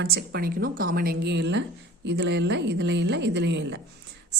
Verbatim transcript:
Check பண்ணிக்கணும். Common எங்கேயும் இல்லை, இதில் இல்லை, இதில் இல்லை, இதுலேயும் இல்லை.